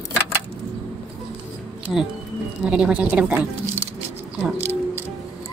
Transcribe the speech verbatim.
Ada di hose yang kita buka ni. Tengok.